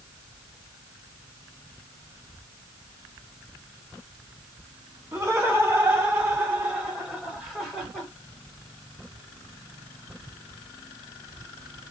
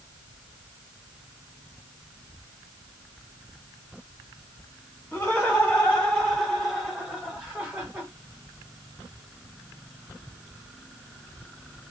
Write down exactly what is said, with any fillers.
(no speech)